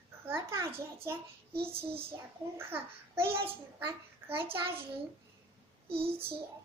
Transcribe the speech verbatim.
和大姐姐一起写功课，我也喜欢和家人一起